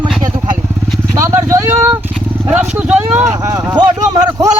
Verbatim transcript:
મને કે તું ખાલી બાબર જોયું રમતું જોયું ગોડો માર ખોલ